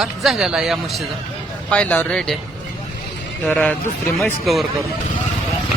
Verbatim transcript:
झालेला या म्हशीचा पाहिल्यावर रेडी आहे. तर दुसरी म्हैस कव्हर करू.